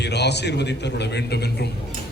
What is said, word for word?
ஆசீர்வதித்தருள வேண்டும் என்றும்